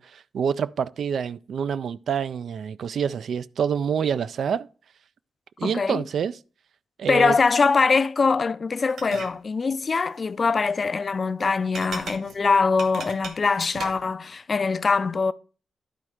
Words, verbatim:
u otra partida en una montaña y cosillas así, es todo muy al azar. Y Ok. entonces, Pero, o eh, sea, yo aparezco, em- empiezo el juego, inicia y puedo aparecer en la montaña, en un lago, en la playa, en el campo.